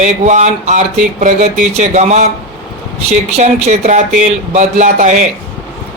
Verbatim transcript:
वेगवान आर्थिक प्रगतीचे गमक शिक्षण क्षेत्रातील बदलात आहे.